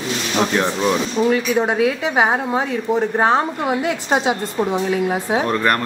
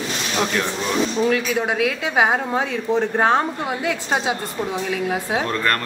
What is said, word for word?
உங்களுக்கு இதோட ரேட்டே வேற மாதிரி இருக்கும். ஒரு கிராமுக்கு வந்து எக்ஸ்ட்ரா சார்ஜஸ் போடுவாங்க இல்லைங்களா சார்? ஒரு கிராம்